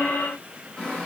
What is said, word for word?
(no speech)